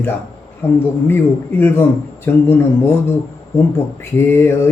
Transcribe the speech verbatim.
한국, 미국, 일본 정부는 모두 원폭 피해의